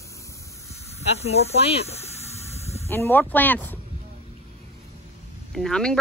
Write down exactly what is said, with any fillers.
That's more plants. And more plants. And hummingbirds.